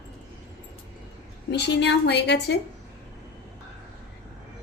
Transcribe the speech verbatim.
মিশিয়ে নেওয়া হয়ে গেছে।